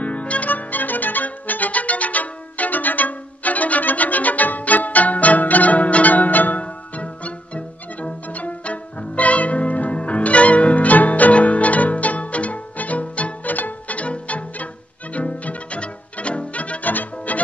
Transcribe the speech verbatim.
(no speech)